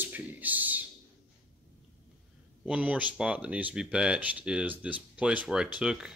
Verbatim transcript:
piece. One more spot that needs to be patched is this place where I took